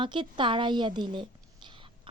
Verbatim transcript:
আমাকে তাড়াইয়া দিলে।